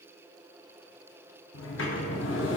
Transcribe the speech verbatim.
(no speech)